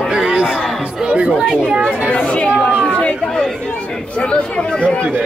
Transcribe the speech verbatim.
There he is. He's big old polar bear. Don't do that.